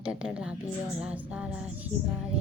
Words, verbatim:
တက်တက်လာပြီးတော့လာစားတာရှိပါတယ်